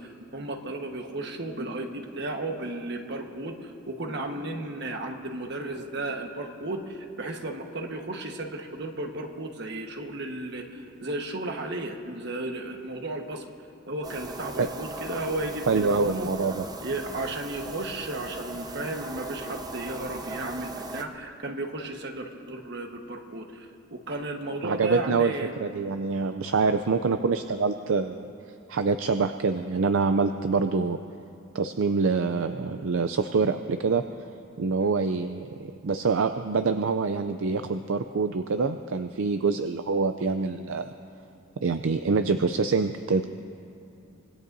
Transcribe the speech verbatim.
هم الطلبه بيخشوا بالاي دي بتاعه بالباركود، وكنا عاملين عند المدرس ده الباركود بحيث لما الطالب يخش يسجل حضور بالباركود زي شغل زي الشغل حاليا زي موضوع البصم. هو كان بتاع باركود كده، هو يجي حلو قوي الموضوع ده عشان يخش، عشان فاهم ما فيش حد يهرب يعمل بتاع، كان بيخش يسجل حضور بالباركود. وكان الموضوع عجبتني قوي الفكره دي. يعني مش عارف ممكن اكون اشتغلت حاجات شبه كده. يعني انا عملت برضو تصميم لسوفت وير قبل كده، ان هو ي... بس بدل ما هو يعني بياخد باركود وكده، كان في جزء اللي هو بيعمل يعني ايمج بروسيسنج